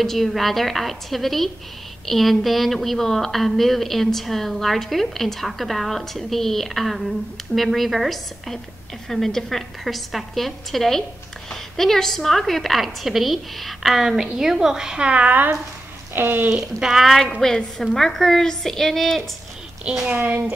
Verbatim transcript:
Would you rather activity, and then we will uh, move into large group and talk about the um, memory verse from a different perspective today. Then your small group activity, um, you will have a bag with some markers in it, and